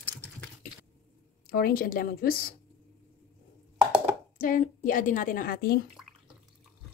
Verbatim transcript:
orange and lemon juice. Then, i-add din natin ang ating